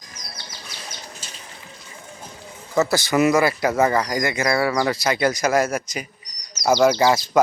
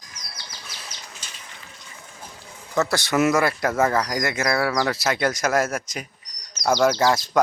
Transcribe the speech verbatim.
কত সুন্দর একটা জায়গা, এই যে গ্রামের মানুষ সাইকেল চালায় যাচ্ছে, আবার গাছ